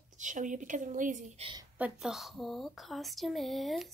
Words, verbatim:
show you because I'm lazy, but the whole costume is